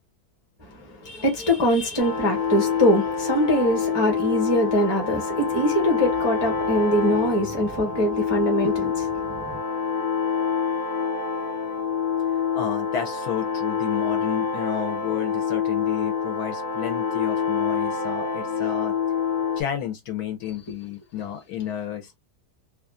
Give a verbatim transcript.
It's the constant practice, though. Some days are easier than others. It's easy to get caught up in the noise and forget the fundamentals. Uh, that's so true. The modern uh, world certainly provides plenty of noise. Uh, it's a challenge to maintain the uh, inner